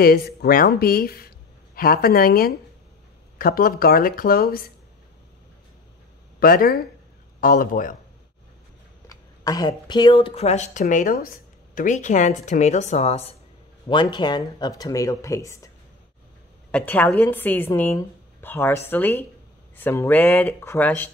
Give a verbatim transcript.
is ground beef, half an onion, couple of garlic cloves, butter, olive oil. I have peeled crushed tomatoes, three cans of tomato sauce, one can of tomato paste, Italian seasoning, parsley, some red crushed